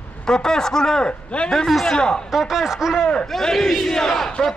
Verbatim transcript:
Pépé Scoulé, démission. Pépé Scoulé, démission.